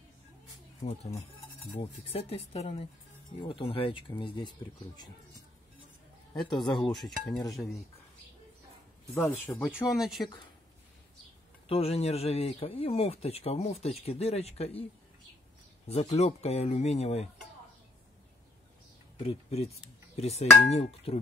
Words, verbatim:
Вот он, болтик с этой стороны. И вот он гаечками здесь прикручен. Это заглушечка, нержавейка. Дальше бочоночек. Тоже нержавейка. И муфточка. В муфточке дырочка и заклепкой алюминиевой при, при, присоединил к трубе.